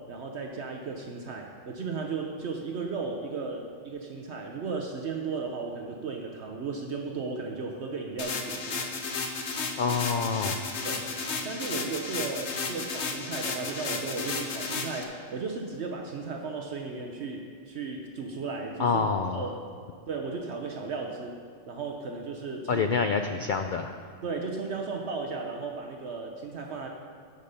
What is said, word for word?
然后再加一个青菜，我基本上就就是一个肉，一个一个青菜。如果时间多的话，我可能就炖一个汤；如果时间不多，我可能就喝个饮料一起吃。哦。对，但是我如果做做炒青菜的话，就像我说，我就是炒青菜，我就是直接把青菜放到水里面去去煮出来，就是然后对我就调个小料汁，然后可能就是而且那样也挺香的。对，就葱姜蒜爆一下，然后把那个青菜放在